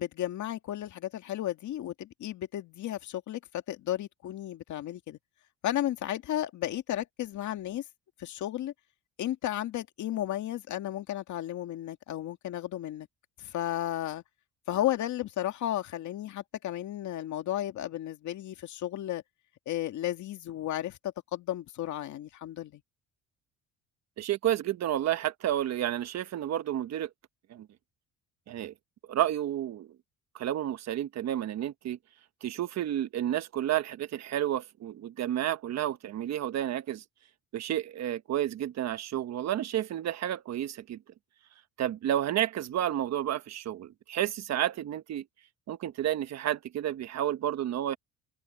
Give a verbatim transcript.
بتجمّعي كل الحاجات الحلوة دي وتبقي بتدّيها في شغلِك، فتقدري تكوني بتعملي كده. فأنا من ساعتها بقيت أركّز مع الناس في الشغل، أنت عندك إيه مميز أنا ممكن أتعلّمه منّك أو ممكن آخده منّك. ف فهو ده اللي بصراحة خلّاني حتى كمان الموضوع يبقى بالنسبة لي في الشغل آآ لذيذ وعرفت أتقدّم بسرعة يعني الحمد لله. ده شيء كويس جدًا والله حتى وال يعني أنا شايف إن برضه مديرِك يعني يعني رأيه وكلامه سليم تمامًا، إن أنتِ تشوفي ال الناس كلّها الحاجات الحلوة ف وتجمّعيها كلّها وتعمليها، وده ينعكس بشيء آه، كويس جدًا على الشغل، والله أنا شايف إن ده حاجة كويسة جدًا. طب لو هنعكس بقى الموضوع بقى في الشغل، بتحسّي ساعات إن أنتِ ممكن تلاقي إن في حد كده بيحاول برضه إن هو